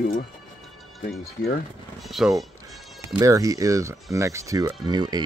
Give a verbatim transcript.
things here. So there he is next to New Age.